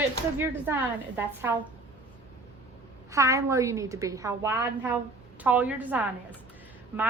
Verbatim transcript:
of your design, that's how high and low you need to be, how wide and how tall your design is.